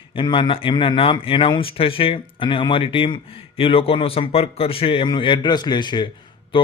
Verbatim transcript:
એમાં એમના નામ એનાઉન્સ થશે અને અમારી ટીમ એ લોકોનો સંપર્ક કરશે, એમનું એડ્રેસ લેશે.